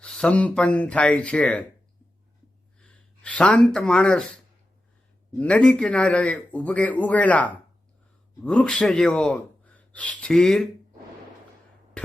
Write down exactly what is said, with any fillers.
સંપન્ન થાય છે. શાંત માણસ નદી કિનારે ઉગે ઉગેલા વૃક્ષ જેવો સ્થિર